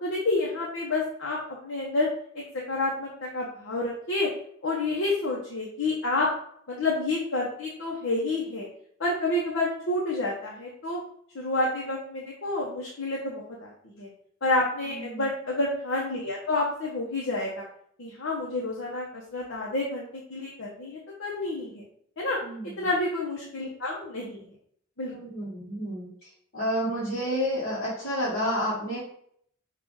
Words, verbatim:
तो देखिए यहाँ पे बस आप अपने अंदर एक सकारात्मकता का भाव रखिए और यही सोचिए कि आप मतलब ये करती तो है ही है, पर कभी-कभार छूट जाता है। तो शुरुआती वक़्त में देखो मुश्किलें तो बहुत आती हैं, पर आपने एक बार अगर ठान लिया तो आपसे हो ही जाएगा कि हाँ, मुझे रोज़ाना कसरत आधे घंटे के लिए करनी है तो करनी ही है। है ना? इतना भी कोई मुश्किल काम नहीं है। हुँ, बिल्कुल। हुँ, हुँ। अ, मुझे अ, अच्छा लगा आपने